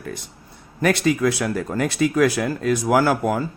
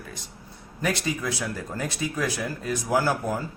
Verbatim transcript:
Next equation देखो, next equation is one upon